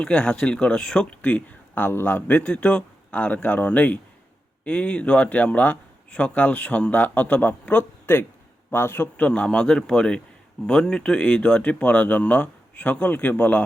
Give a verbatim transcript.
কে হাসিল করার শক্তি আল্লাহ ব্যতীত আর কারো নেই। এই দোয়াটি আমরা সকাল সন্ধ্যা অথবা প্রত্যেক পাঁচ ওয়াক্ত নামাজের পরে বর্ণিত এই দোয়াটি পড়ার জন্য সকলকে বলা